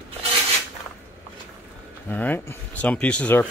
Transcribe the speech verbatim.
All right, some pieces are